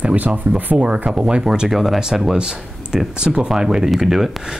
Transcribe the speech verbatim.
that we saw from before a couple whiteboards ago that I said was the simplified way that you could do it.